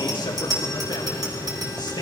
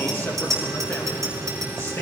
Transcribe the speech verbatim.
Separate from the family.